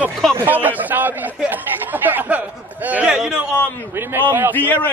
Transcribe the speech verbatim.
Yeah, you know, um, um, Vieira.